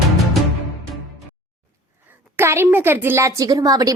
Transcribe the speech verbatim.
కరీంనగర్ జిల్లా చిగురుమామిడి